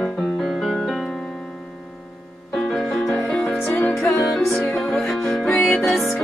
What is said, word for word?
I often come to read the